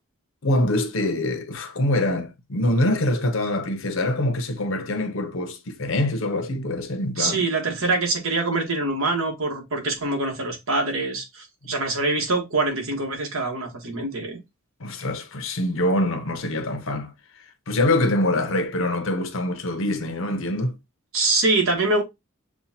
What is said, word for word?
cuando este, uf, ¿cómo era? No, no era que rescataban a la princesa, era como que se convertían en cuerpos diferentes o algo así, puede ser, en Sí, plan. la tercera que se quería convertir en humano por, porque es cuando conoce a los padres. O sea, me las habría visto cuarenta y cinco veces cada una fácilmente, ¿eh? Ostras, pues sí, yo no, no sería tan fan. Pues ya veo que te mola Rec, pero no te gusta mucho Disney, ¿no? Entiendo. Sí, también me